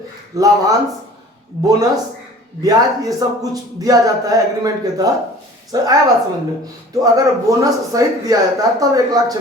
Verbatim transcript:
लाभांश, बोनस, ब्याज, ये सब कुछ दिया जाता है एग्रीमेंट के तहत। सर आया बात समझ में? तो अगर बोनस सहित दिया जाता है तब एक लाख